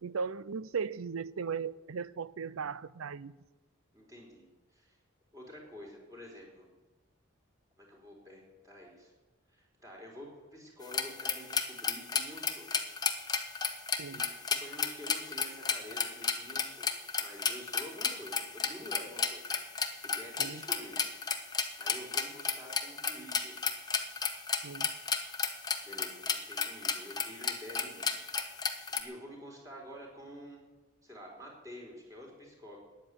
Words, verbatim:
Então, não sei te dizer se tem uma resposta exata para isso. Entendi. Outra coisa, por exemplo, como é que eu vou perguntar isso? Tá, eu vou pro psicólogo para me descobrir quem eu sou. Sim. Suponhamos que eu não tenho essa clareza de quem eu sou, mas eu sou alguma coisa, eu digo alguma coisa. Eu quero me descobrir. Aí eu vou buscar concluir. Sim. Beleza, entendi. Eu tive uma ideia disso. E eu vou me consultar agora com, sei lá, Matheus, que é outro psicólogo.